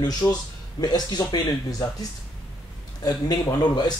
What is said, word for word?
le chose, mais est-ce qu'ils ont payé les, les artistes? Est-ce